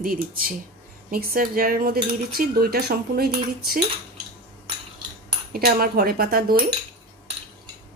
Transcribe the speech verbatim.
দিয়ে দিচ্ছি, মিক্সার জারের মধ্যে দিয়ে দিচ্ছি। দইটা সম্পূর্ণই দিয়ে দিচ্ছি। এটা আমার ঘরে পাতা দই।